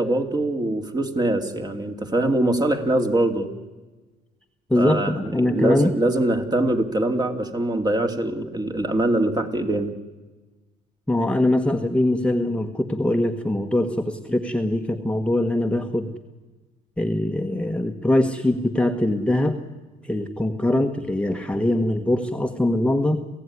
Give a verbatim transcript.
برضه فلوس ناس، يعني انت فاهم، ومصالح ناس برضه. بالظبط. انا يعني لازم كمان، لازم نهتم بالكلام ده علشان ما نضيعش ال- ال- الأمانة اللي تحت ايدينا. ما هو انا مثلا على سبيل المثال لما كنت بقول لك في موضوع السبسكريبشن دي، كانت موضوع اللي انا باخد البرايس فيد بتاعت الذهب الكونكرنت اللي هي الحالية من البورصة أصلا من لندن.